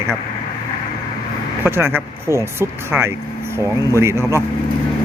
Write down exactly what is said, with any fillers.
ครับเพราะฉะนั้นครับโค้งสุดท้ายของมือดีนะครับเนาะ